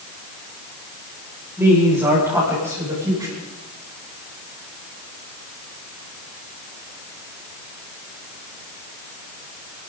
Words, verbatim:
These are topics for the future.